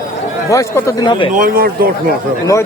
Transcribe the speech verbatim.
বয়স কতদিন হবে? নয় মাস দশ মাস। নয়